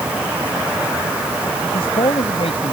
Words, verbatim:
He's holding the weight.